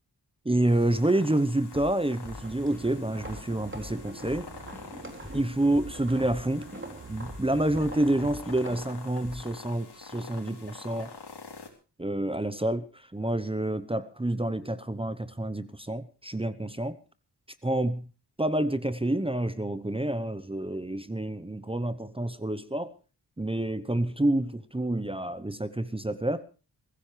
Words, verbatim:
Et euh, je voyais du résultat et je me suis dit, ok, bah, je vais suivre un peu ses conseils. Il faut se donner à fond. La majorité des gens se donnent à cinquante, soixante, soixante-dix pour cent euh, à la salle. Moi, je tape plus dans les quatre-vingts, quatre-vingt-dix pour cent. Je suis bien conscient. Je prends pas mal de caféine, hein, je le reconnais, hein. Je, je mets une, une grande importance sur le sport. Mais comme tout, pour tout, il y a des sacrifices à faire.